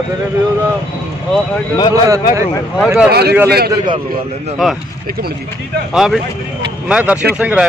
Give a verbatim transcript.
हाँ एक मिनट जी हाँ भी मैं दर्शन सिंह राय